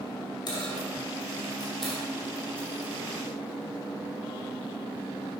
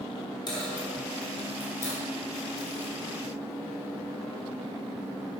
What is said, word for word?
(no speech)